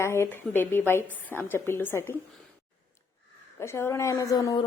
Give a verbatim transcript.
आहेत baby wipes आमच्या पिल्लूसाठी. कशावरून आहे अमेझॉनवरून